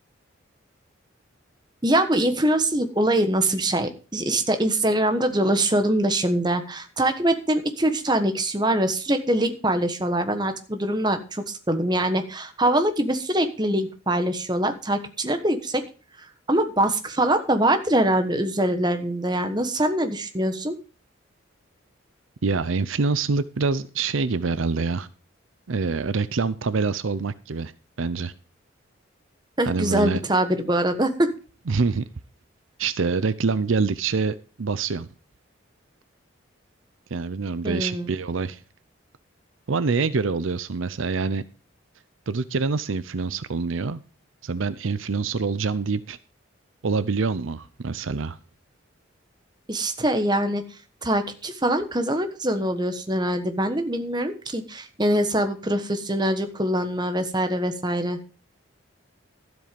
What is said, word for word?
Ya bu influencerlık olayı nasıl bir şey? İşte Instagram'da dolaşıyordum da şimdi. Takip ettiğim iki üç tane kişi var ve sürekli link paylaşıyorlar. Ben artık bu durumda çok sıkıldım. Yani havalı gibi sürekli link paylaşıyorlar. Takipçileri de yüksek. Ama baskı falan da vardır herhalde üzerlerinde. Yani nasıl, sen ne düşünüyorsun? Ya influencerlık biraz şey gibi herhalde ya. Ee, reklam tabelası olmak gibi bence. Hani Güzel bir böyle tabir bu arada. işte reklam geldikçe basıyorsun. Yani bilmiyorum, değişik Hmm. bir olay. Ama neye göre oluyorsun mesela, yani durduk yere nasıl influencer olunuyor? Mesela ben influencer olacağım deyip olabiliyor mu mesela? İşte yani takipçi falan kazana kazana oluyorsun herhalde. Ben de bilmiyorum ki. Yani hesabı profesyonelce kullanma vesaire vesaire.